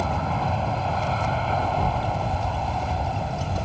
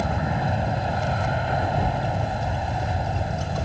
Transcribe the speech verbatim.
(no speech)